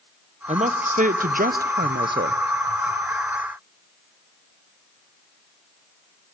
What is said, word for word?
I must say it to justify myself.